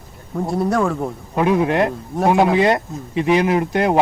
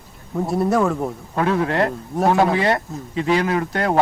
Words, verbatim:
ಮುಂಚಿನಿಂದ ಹೊಡ್ಬೋದು. ಹೊಡೆದ್ರೆ ನಮಗೆ ಇದೇನು ಇರುತ್ತೆ